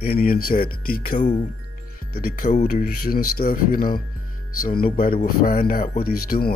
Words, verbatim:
Indians had to decode the decoders and stuff, you know, so nobody would find out what he's doing.